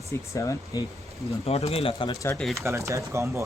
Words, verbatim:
six seven eight ఇది టోటల్గా ఇలా colour chart eight colour chart combo